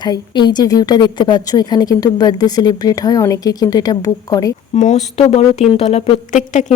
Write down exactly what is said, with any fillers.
খাই। এই যে ভিউটা দেখতে পাচ্ছ, এখানে কিন্তু বার্থডে সেলিব্রেট হয়, অনেকেই কিন্তু এটা বুক করে। মস্ত বড় তিনতলা, প্রত্যেকটা